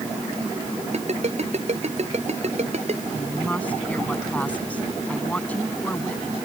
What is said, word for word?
You must hear what passes. I want you for a witness.